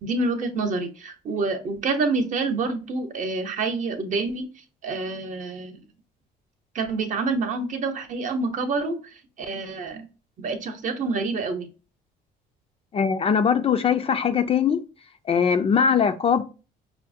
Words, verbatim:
دي من وجهة نظري. و- وكذا مثال برضو آه، حي قدامي، آه، كان بيتعامل معاهم كده، وحقيقة اما كبروا آه، بقت شخصياتهم غريبة قوي. آه، انا برضو شايفة حاجة تاني. آه، مع العقاب